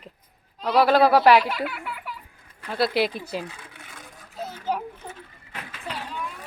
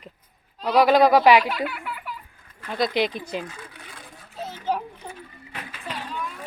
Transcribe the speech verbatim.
ఒక్కొక్కరికి ఒక ప్యాకెట్ ఒక కేక్ ఇచ్చేయండి.